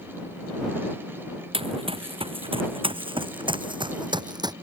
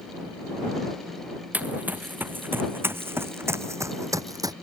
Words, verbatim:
(no speech)